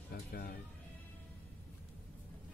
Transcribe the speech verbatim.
拜拜。